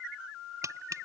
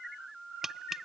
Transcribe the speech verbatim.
(no speech)